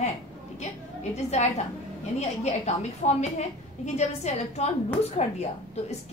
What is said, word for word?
है, ठीक है, इट इज द एटम, यानी ये एटॉमिक फॉर्म में है, लेकिन जब इससे इलेक्ट्रॉन लूज कर दिया तो इसकी